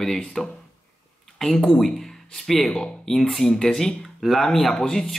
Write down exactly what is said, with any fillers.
avete visto, in cui spiego in sintesi la mia posizione